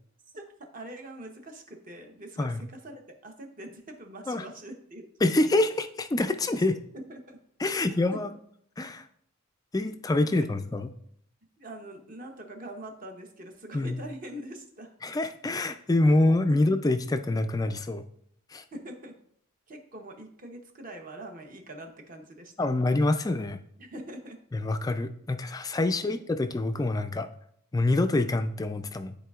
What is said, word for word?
あれが難しくて、で、それせはい。かされて焦って全部マシマシって言っちゃった。えガチでやば。え、食べきれたんですか？あの、なんとか頑張ったんですけど、すごい大うん。変でした。え、もう二度と行きたくなくなりそう。結構もういっかげつくらいはラーメンいいかなって感じでした。あ、なりますよね。いや、わかる。なんかさ、最初行った時僕もなんか、もう二度と行かんって思ってたもん。